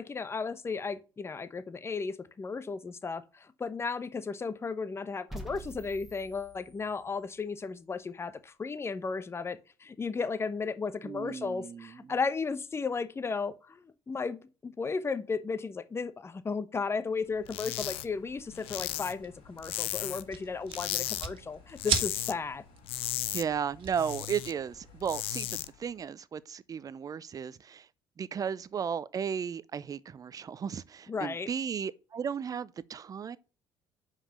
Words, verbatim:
you know, obviously I, you know, I grew up in the eighties with commercials and stuff, but now because we're so programmed not to have commercials and anything, like now all the streaming services let you have the premium version of it. You get like a minute worth of commercials. Mm. And I even see like, you know, my boyfriend bitching like, oh God, I have to wait through a commercial. I'm like, dude, we used to sit for like five minutes of commercials and we're bitching at a one minute commercial. This is sad. Yeah, no, it is. Well, see, but the thing is, what's even worse is because, well, A, I hate commercials. Right. And B, I don't have the time